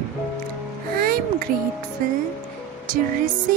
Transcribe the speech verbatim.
I'm grateful to receive